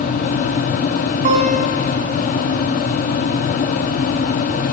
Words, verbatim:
(no speech)